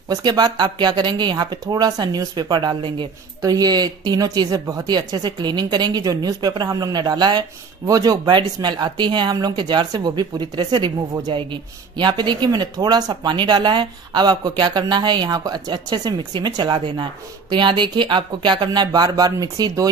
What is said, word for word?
उसके बाद आप क्या करेंगे, यहाँ पे थोड़ा सा न्यूज़पेपर डाल देंगे। तो ये तीनों चीजें बहुत ही अच्छे से क्लीनिंग करेंगी। जो न्यूज़पेपर हम लोग ने डाला है वो जो बैड स्मेल आती है हम लोग के जार से वो भी पूरी तरह से रिमूव हो जाएगी। यहाँ पे देखिए मैंने थोड़ा सा पानी डाला है। अब आपको क्या करना है, यहाँ को अच्छे से मिक्सी में चला देना है। तो यहाँ देखिए आपको क्या करना है, बार बार मिक्सी दो